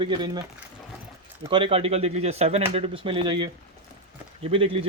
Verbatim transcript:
के रेंज में। एक और एक आर्टिकल देख लीजिए, सेवन हंड्रेड रुपीज़ में ले जाइए, ये भी देख लीजिए।